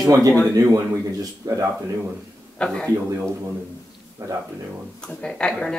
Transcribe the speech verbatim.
If you want to give me the new one, we can just adopt a new one. Okay. Repeal the old one and adopt a new one. Okay, at your next